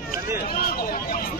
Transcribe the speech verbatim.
Cadê?